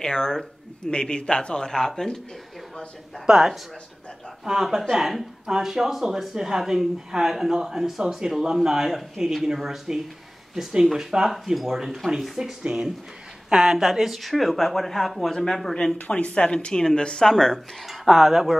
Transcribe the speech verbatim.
error. Maybe that's all that happened. It, it was, in fact, but, the rest of that document. Uh, but then, uh, she also listed having had an, an associate alumni of Acadia University Distinguished Faculty Award in twenty sixteen. And that is true, but what had happened was, I remembered in twenty seventeen in the summer uh, that we're